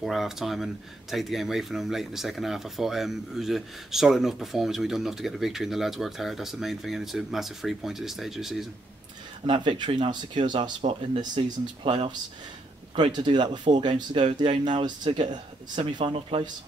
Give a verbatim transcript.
before half time and take the game away from them late in the second half. I thought um, it was a solid enough performance and we done enough to get the victory, and the lads worked hard. That's the main thing, and it's a massive three points at this stage of the season. And that victory now secures our spot in this season's playoffs. Great to do that with four games to go. The aim now is to get a semi-final place.